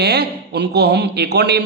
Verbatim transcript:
उनको हम एकोनिम